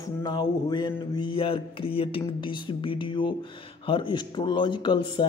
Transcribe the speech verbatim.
Now when we are creating this video, her astrological sign